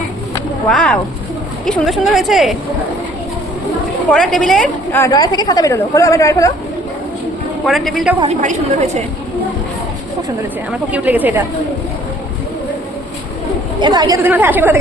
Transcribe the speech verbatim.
Wow, কি সুন্দর সুন্দর হয়েছে। পড়ার টেবিলের ড্রয়ার থেকে খাতা বেরোলো, হলো আবার ড্রয়ার হলো। পড়ার টেবিলটাও ভারী ভারী সুন্দর হয়েছে, খুব সুন্দর হয়েছে, আমার খুব কিউট লেগেছে এটা। এত আইডিয়া তোদের মাথায় আসে কোথা থেকে?